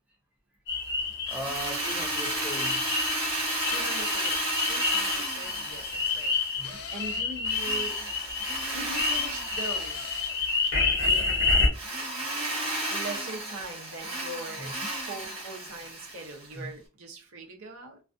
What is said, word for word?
Uh, three hundred K. three hundred K. three hundred K. Yes, that's right. And do you, if you finish those in lesser time than your full full time schedule, you're just free to go out?